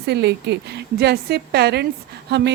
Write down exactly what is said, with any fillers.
से लेके, जैसे पेरेंट्स हमें